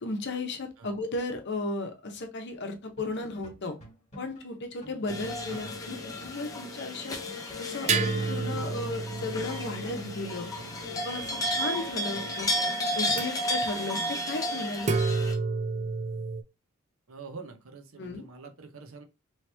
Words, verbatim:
तुमच्या आयुष्यात हां. अगोदर अ, असं काही अर्थपूर्ण नव्हतं. पण छोटे-छोटे बदल झाले आणि त्याच्यामुळे तुमच्या आयुष्यात असं अर्थपूर्ण अ, जगणं वाढत गेलं किंवा असं छान झालं, अ, उपयुक्त ठरलं. ते काय सांगाल? अ, हो ना, खरंच आहे. म्हणजे हं. मला तर खरं सांग